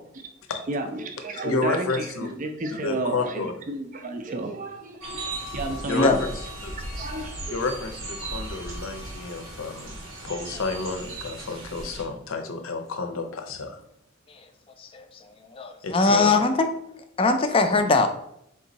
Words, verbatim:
Yeah, so Your reference directly to, this is to the a condor. helpful culture. Yeah, I'm Your sorry. Yeah, reference to the your reference to the condor reminds me of um, Paul Simon and Garfunkel's song titled El Condor Pasa. It's Uh, I um don't think I don't think I heard that.